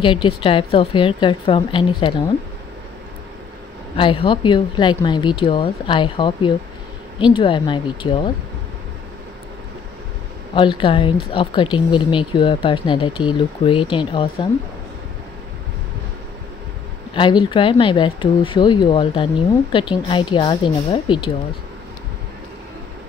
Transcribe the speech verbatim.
Get these types of haircut from any salon. I hope you like my videos. I hope you enjoy my videos. All kinds of cutting will make your personality look great and awesome. I will try my best to show you all the new cutting ideas in our videos.